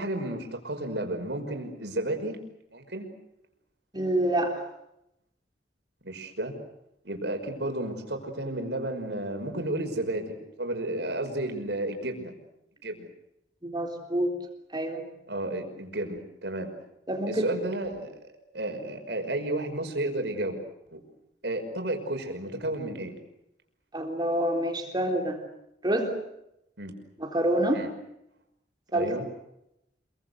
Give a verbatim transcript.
حاجة من مشتقات اللبن، ممكن الزبادي؟ ممكن؟ لا. مش ده، يبقى أكيد برضه مشتق تاني من اللبن. آه، ممكن نقول الزبادي، طب آه، قصدي ال- الجبنة. الجبنة. مظبوط، ايوه. اه الجبنة، تمام. طب ممكن السؤال ده تقول. آه، آه، أي واحد مصري يقدر يجاوبه. آه، طبق الكشري متكون من إيه؟ الله، ماشي سهل ده. رز، مم. مكرونة، مم. صلصة. أيوه.